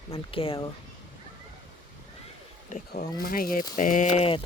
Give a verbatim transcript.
มันแก้วได้ของมาให้ยายแปร